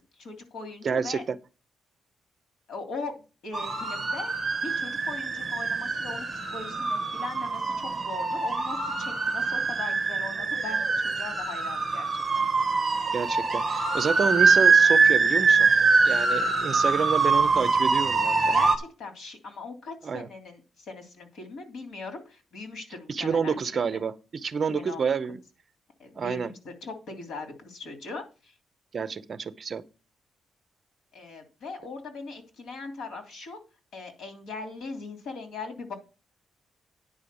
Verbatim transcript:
çocuk oyuncu ve Gerçekten. o o, eee, filmde bir çocuk oyuncunun oynaması ve onun psikolojisinin etkilenmemesi çok zordur. Onu nasıl çekti, nasıl o kadar güzel oynadı, ben çocuğa da hayranım gerçekten. Gerçekten. O zaten o Nisa Sofya biliyor musun? Yani Instagram'da ben onu takip ediyorum ben de. Gerçekten şi ama o kaç Aynen. senenin senesinin filmi bilmiyorum. Büyümüştür muhtemelen iki bin on dokuz şimdi. galiba. iki bin on dokuz bayağı bir. iki bin on dokuz. Eee, Aynen. büyümüştür. Çok da güzel bir kız çocuğu. Gerçekten çok güzel. Eee, ve orada beni etkileyen taraf şu, eee, engelli, zihinsel engelli bir ba